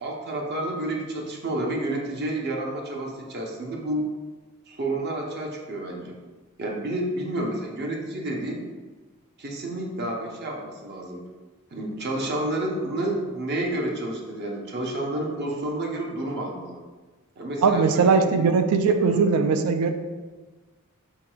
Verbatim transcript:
alt taraflarda böyle bir çatışma oluyor ve yöneticiye yaranma çabası içerisinde bu sorunlar açığa çıkıyor bence. Yani bil, bilmiyorum mesela yönetici dediğin kesinlikle abi şey yapması lazım. Yani çalışanlarını neye göre çalıştıracağını, çalışanların pozisyonuna göre durum almalı. Yani mesela Abi mesela işte yönetici, özür dilerim, mesela yön-